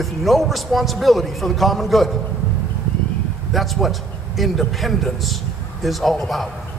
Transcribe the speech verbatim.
with no responsibility for the common good. That's what independence is all about.